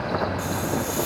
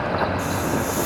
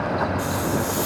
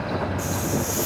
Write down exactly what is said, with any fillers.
(no speech)